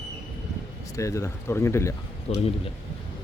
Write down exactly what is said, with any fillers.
stage ഇതാ തുടങ്ങിയിട്ടില്ല തുടങ്ങിയിട്ടില്ല